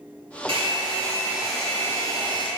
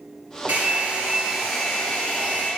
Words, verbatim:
(no speech)